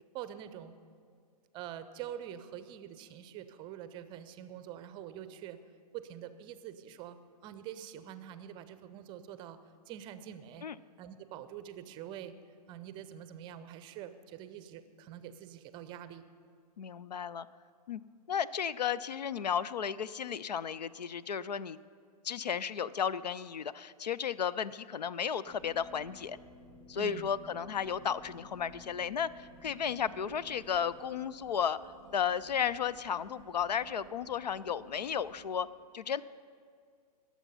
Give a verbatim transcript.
抱着那种呃焦虑和抑郁的情绪投入了这份新工作，然后我又去不停地逼自己说啊，你得喜欢它，你得把这份工作做到尽善尽美，嗯啊，你得保住这个职位啊，你得怎么怎么样，我还是觉得一直可能给自己给到压力。明白了，嗯，那这个其实你描述了一个心理上的一个机制，就是说你之前是有焦虑跟抑郁的，其实这个问题可能没有特别的缓解，所以说可能它有导致你后面这些累。那可以问一下，比如说这个工作的虽然说强度不高，但是这个工作上有没有说就真